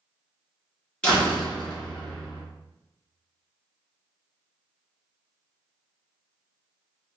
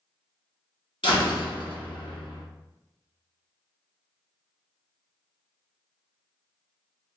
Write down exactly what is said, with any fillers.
(no speech)